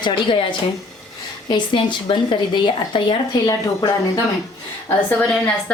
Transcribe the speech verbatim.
ચડી ગયા છે. ગેસને બંધ કરી દઈએ. આ તૈયાર થયેલા ઢોકળાને તમે સવારે નાસ્તા